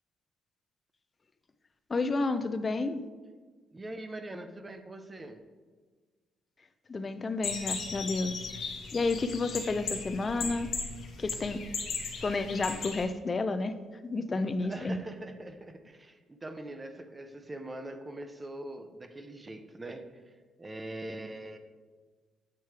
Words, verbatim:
Oi, João, tudo bem? E aí, Mariana, tudo bem com você? Tudo bem também, graças a Deus. E aí, o que que você fez essa semana? O que que tem planejado pro resto dela, né? Está no início ainda. Então, menina, essa, essa semana começou daquele jeito, né? É,